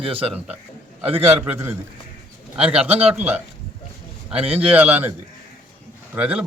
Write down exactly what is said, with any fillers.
చేశారంట అధికార ప్రతినిధి. ఆయనకి అర్థం కావట్లా ఆయన ఏం చేయాలా అనేది. ప్రజలు